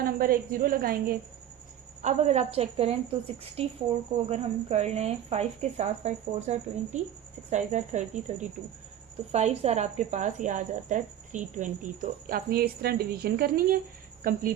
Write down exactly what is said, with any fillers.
Number एक zero लगाएंगे। अब अगर आप चेक करें तो सिक्सटी फोर को अगर हम कर लें फाइव के साथ, फाइव फोर ज़ार ट्वेंटी, सिक्स फाइव ज़ार थर्टी, थर्टी टू, तो फाइव ज़ार आपके पास ये आ जाता है थ्री ट्वेंटी। तो आपने इस तरह डिवीज़न करनी है, कंप्लीट